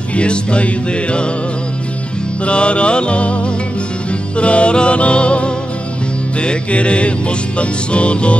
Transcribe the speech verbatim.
y esta idea. Trarala, trarala, te queremos tan solo